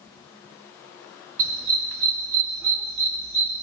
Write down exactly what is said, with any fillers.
(no speech)